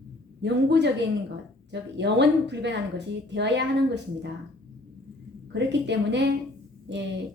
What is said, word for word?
영구적인 것, 즉 영원 불변하는 것이 되어야 하는 것입니다. 그렇기 때문에 예,